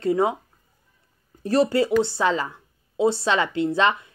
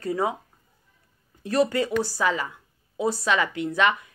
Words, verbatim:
que non yo pe osala osala penza